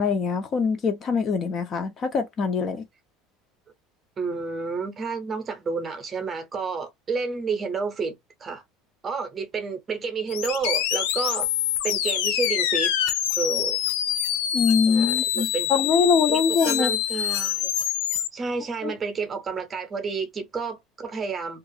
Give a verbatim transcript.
อะไรอย่างเงี้ย คุณกิฟต์ทำอย่างอื่นอีกไหมคะ ถ้าเกิดงานอดิเรก? อืม ถ้านอกจากดูหนังใช่ไหม ก็เล่น Nintendo Switch ค่ะ อ๋อ นี่เป็น เป็นเกม Nintendo แล้วก็เป็นเกมที่ชื่อ Ring Fit เออ อืใช่ ม มันเป็นเราไม่รู้เเกมออกกล่นเกมเำลลัย งกาย ใช่ ๆ มันเป็นเกมออกกำลังกาย พอดีกิ๊บก็ ก็พยายาม